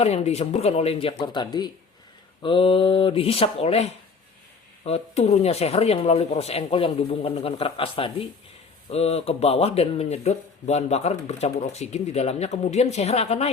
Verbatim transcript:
yang disemburkan oleh injektor tadi eh, dihisap oleh eh, turunnya seher yang melalui proses engkol yang dihubungkan dengan kerak as tadi eh, ke bawah dan menyedot bahan bakar bercampur oksigen di dalamnya, kemudian seher akan naik.